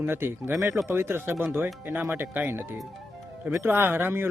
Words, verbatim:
નથી. ગમે એટલો પવિત્ર સંબંધ હોય એના માટે કાંઈ નથી. તો મિત્રો, આ હરામીઓ